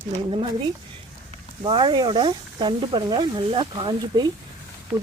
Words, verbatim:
இந்த மாதிரி வாழையோட தண்டு பாருங்கள் நல்லா காஞ்சு போய்